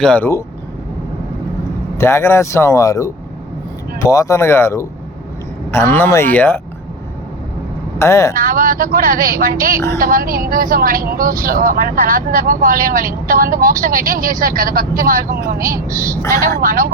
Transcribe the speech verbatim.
గారు, త్యాగరాజ స్వామి వారు, పోతన గారు, అన్నమయ్య, నా బాధ కూడా అదే. అంటే ఇంతమంది హిందూస్ మన హిందూస్ లో మన సనాతన ధర్మం ఫాలో అయిన వాళ్ళు ఇంతమంది మోక్షం మెయింటైన్ చేశారు కదా భక్తి మార్గంలోనే. అంటే మనం